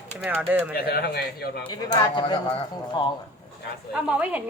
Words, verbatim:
ใช่ไหมออเดอร์มันจะทำไงโยนมาที่พี่บ้านจะเป็นคงคลองอ่ะถ้ามองไม่เห็น